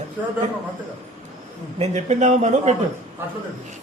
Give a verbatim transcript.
నేను చెప్పిన మనం పెట్టు.